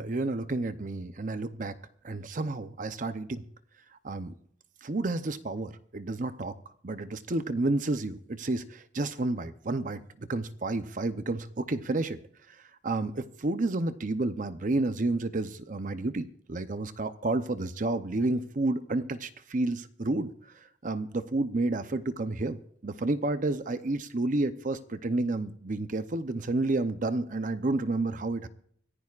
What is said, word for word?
you know, looking at me, and I look back, and somehow I start eating. Um, Food has this power. It does not talk, but it still convinces you. It says just one bite, one bite becomes five, five becomes okay, finish it. Um, if food is on the table, my brain assumes it is uh, my duty. Like I was ca- called for this job. Leaving food untouched feels rude. Um, the food made effort to come here. The funny part is, I eat slowly at first, pretending I'm being careful. Then suddenly I'm done, and I don't remember how it